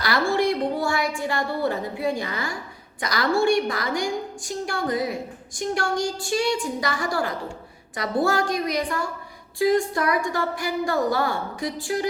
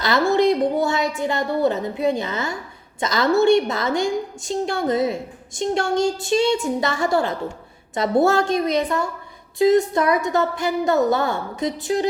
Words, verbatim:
아무리 뭐뭐 할지라도 라는 표현이야. 자, 아무리 많은 신경을, 신경이 취해진다 하더라도. 자, 뭐 하기 위해서? To start the pendulum. 그 추를